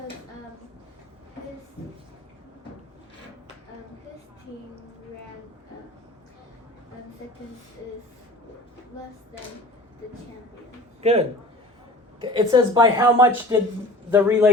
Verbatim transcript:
Because um, his um, his team ran uh, um, seconds is less than the champions. Good. It says by how much did the relay